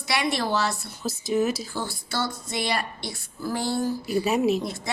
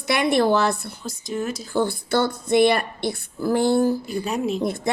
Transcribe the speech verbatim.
Standing was who stood, who stood there examining, examining.